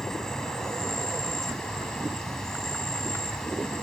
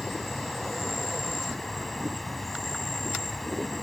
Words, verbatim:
(no speech)